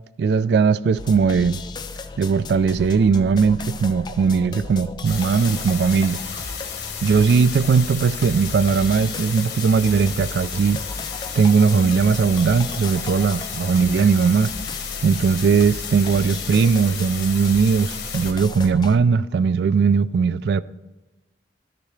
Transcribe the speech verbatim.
esas ganas pues como de, de fortalecer y nuevamente como, como unirse como hermanos y como familia. Yo sí te cuento pues que mi panorama es, es un poquito más diferente. Acá sí tengo una familia más abundante, sobre todo la, la familia de mi mamá. Entonces tengo varios primos, somos muy unidos. Yo vivo con mi hermana, también soy muy unido con mis otras